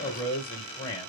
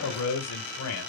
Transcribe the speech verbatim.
arose in France